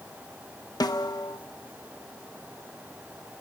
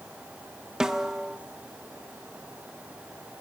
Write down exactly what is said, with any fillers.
(no speech)